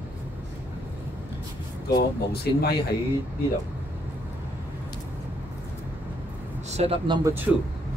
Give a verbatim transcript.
個無線咪喺呢度。Setup number two。